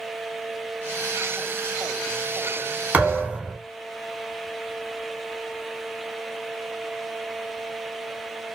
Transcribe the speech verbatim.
(no speech)